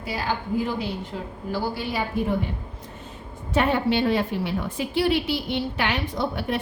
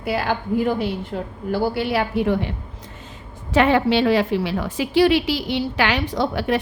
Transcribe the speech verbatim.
कि आप हीरो है, इन शॉर्ट लोगों के लिए आप हीरो हैं, चाहे आप मेल हो या फीमेल हो। Security in times of